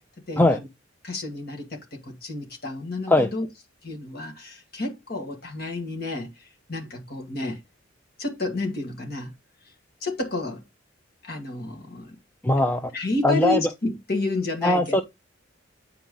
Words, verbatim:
例えばはい。歌手になりたくてこっちに来た女のはい。子同士っていうのは、結構お互いにね、なんかこうね、ちょっとなんていうのかな、ちょっとこう、あの、ラまあ、ライバル意あ、ライバ識っていうんじゃないけああ、そ